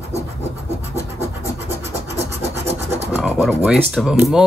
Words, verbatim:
Oh, what a waste of a mullet.